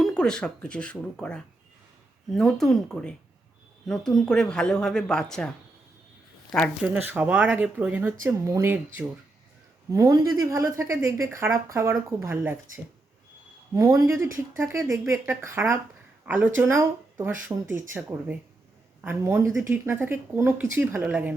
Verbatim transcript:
নতুন করে সব কিছু শুরু করা, নতুন করে নতুন করে ভালোভাবে বাঁচা। তার জন্য সবার আগে প্রয়োজন হচ্ছে মনের জোর। মন যদি ভালো থাকে দেখবে খারাপ খাবারও খুব ভালো লাগছে। মন যদি ঠিক থাকে দেখবে একটা খারাপ আলোচনাও তোমার শুনতে ইচ্ছা করবে। আর মন যদি ঠিক না থাকে কোনো কিছুই ভালো লাগে না।